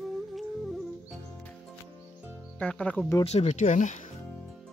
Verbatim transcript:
काँक्राको boat चाहिँ भेट्यो हैन।